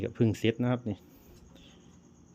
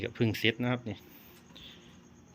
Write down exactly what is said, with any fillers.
เดี๋ยวพึ่งเซตนะครับนี่